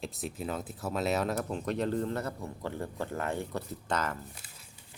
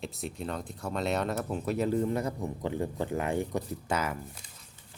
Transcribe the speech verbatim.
เอฟ ซี พี่น้องที่เข้ามาแล้วนะครับผมก็อย่าลืมนะครับผมกดเลือกกดไลค์กดติดตาม